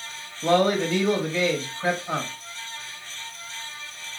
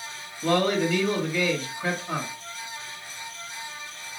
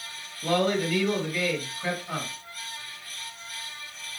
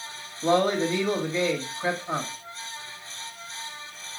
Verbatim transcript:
Slowly the needle of the gauge crept up.